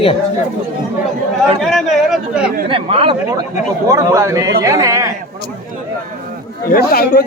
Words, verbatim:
மாலை போட போடக்கூடாதுண்ணே. ஏன்னு